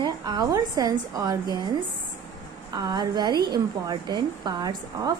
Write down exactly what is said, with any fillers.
Our sense organs are very important parts of